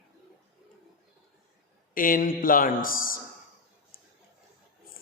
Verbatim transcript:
in plants.